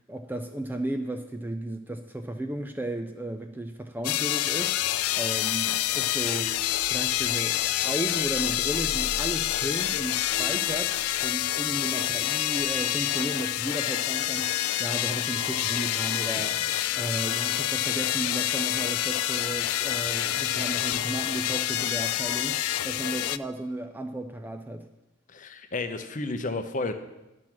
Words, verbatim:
ob das Unternehmen, was die, die, das zur Verfügung stellt, äh, wirklich vertrauenswürdig ist. Ähm, ist so vielleicht so Augen oder eine Brille, die alles filmt und speichert und irgendwie mit einer K I äh, funktionieren, dass jeder vertrauen kann, ja, so habe ich den Kunden hingetan oder äh, ja, ich habe das vergessen, was dann nochmal das letzte, äh, wir haben noch die Tomaten gekauft in der Abteilung, dass man jetzt immer so eine Antwort parat hat. Ey, das fühle ich aber voll.